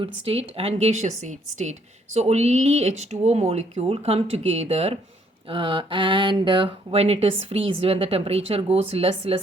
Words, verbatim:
state and gaseous state. So only H two O molecule come together uh, and uh, when it is freezed, when the temperature goes less less